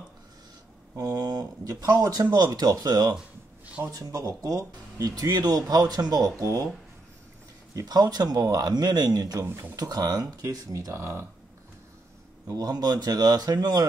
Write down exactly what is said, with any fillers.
어 이제 파워 챔버가 밑에 없어요. 파워 챔버가 없고, 이 뒤에도 파워 챔버가 없고, 이 파워 챔버가 앞면에 있는 좀 독특한 케이스입니다. 요거 한번 제가 설명을